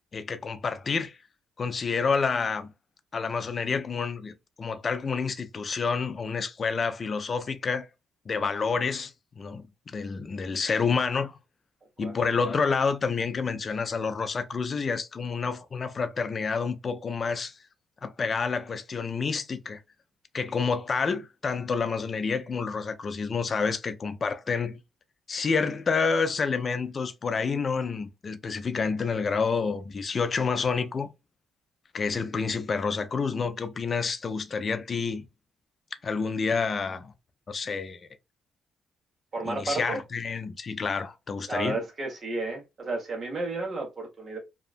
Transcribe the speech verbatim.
eh, que compartir. Considero a la, a la masonería como, un- como tal, como una institución o una escuela filosófica de valores, ¿no? del, del ser humano. Y por el otro lado también que mencionas a los Rosacruces, ya es como una, una fraternidad un poco más apegada a la cuestión mística, que como tal, tanto la masonería como el rosacrucismo sabes que comparten ciertos elementos por ahí, ¿no? En- específicamente en el grado dieciocho masónico, que es el príncipe Rosacruz, ¿no? ¿Qué opinas? ¿Te gustaría a ti algún día, no sé, ¿Formar parte? iniciarte? Sí, claro, ¿te La verdad gustaría? es que sí, ¿eh? O sea, si a mí me dieran la oportunidad,